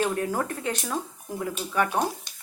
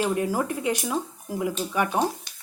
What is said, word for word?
உடைய நோட்டிஃபிகேஷனும் உங்களுக்கு காட்டும்.